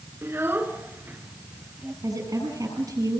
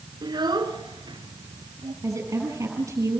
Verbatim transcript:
No. Has it ever happened to you?